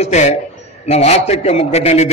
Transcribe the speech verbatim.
ನಾವು ಆರ್ಥಿಕ ಮುಗ್ಗಟ್ಟಿನಲ್ಲಿದ್ದೇವೆ.